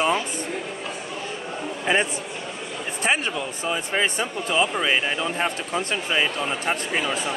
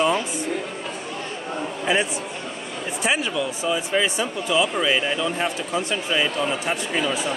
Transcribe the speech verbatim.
songs, and it's it's tangible, so it's very simple to operate. I don't have to concentrate on a touchscreen or something.